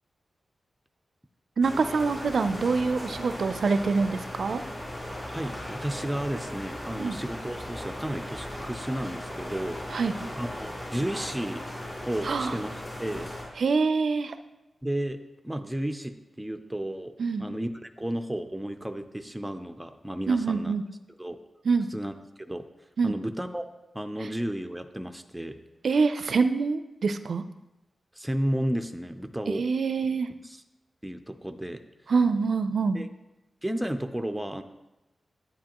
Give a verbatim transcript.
田中さんは普段どういうお仕事をされてるんですか？はい、私がですね、あの仕事をしてる人がかなり特殊なんですけど、はい。あの獣医師をしてはまして、あ、へえ。で、まあ、獣医師っていうと、あの、うん。犬猫の方を思い浮かべてしまうのが、まあ、うん、うん、皆さんなんですけど、うん。うん。普通なんですけど、あの、うん。豚の、あの、獣医をやってまして、えー、専門ですか？専門ですね、豚えをえー。っていうところで、はんはんはん。で、現在のところは、